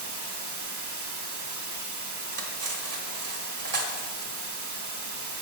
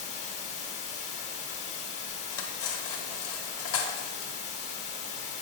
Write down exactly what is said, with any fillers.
(no speech)